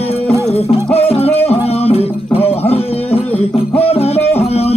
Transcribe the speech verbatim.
Hare Hare